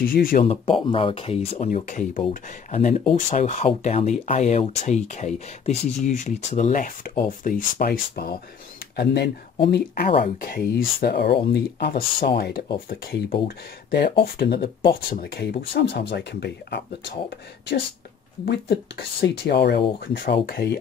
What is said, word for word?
is usually on the bottom row of keys on your keyboard, and then also hold down the A L T key. This is usually to the left of the spacebar, and then on the arrow keys that are on the other side of the keyboard, they're often at the bottom of the keyboard. Sometimes they can be up the top. Just with the C T R L or control key